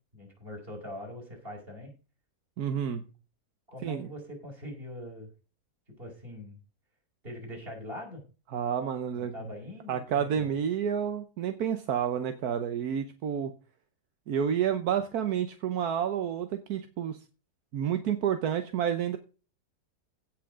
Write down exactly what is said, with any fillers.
a gente conversou outra hora, você faz também. Uhum. Como Sim. é que você conseguiu, tipo assim, teve que deixar de lado? Ah, mano, Você tava indo? academia eu nem pensava, né, cara? E, tipo, eu ia basicamente para uma aula ou outra que, tipo, muito importante, mas ainda